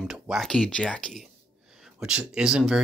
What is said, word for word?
Wacky Jackie, which isn't very